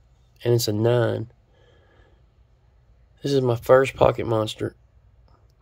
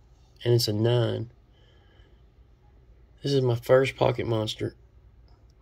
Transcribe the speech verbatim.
and it's a nine. This is my first Pocket Monster.